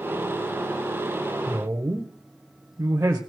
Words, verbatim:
No, you has